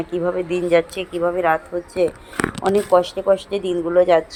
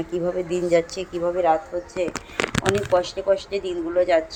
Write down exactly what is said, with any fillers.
কিভাবে দিন যাচ্ছে, কিভাবে রাত হচ্ছে, অনেক কষ্টে কষ্টে দিনগুলো যাচ্ছে।